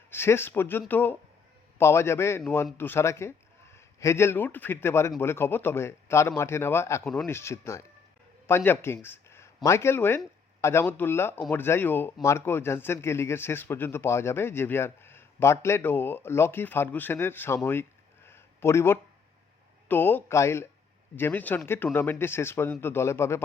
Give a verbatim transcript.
শেষ পর্যন্ত পাওয়া যাবে নুয়ান তুষারাকে। হেজেলউড ফিরতে পারেন বলে খবর, তবে তার মাঠে নেওয়া এখনও নিশ্চিত নয়। Punjab Kings Michael when, আজামতুল্লাহ, Omarzai O Marco জনসেনকে লিগের শেষ পর্যন্ত পাওয়া যাবে। জেভিয়ার বার্টলেট ও লকি ফার্গুসনের সাময়িক পরিবর্তন কাইল জেমিসনকে টুর্নামেন্টের শেষ পর্যন্ত দলে পাবে